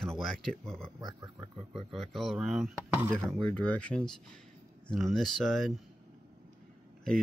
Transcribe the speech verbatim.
kind of whacked it, whack, whack, whack, whack, whack, whack, whack all around in different weird directions. And on this side,